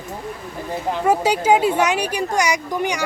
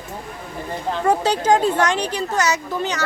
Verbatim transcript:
প্রত্যেকটা ডিজাইনই কিন্তু একদমই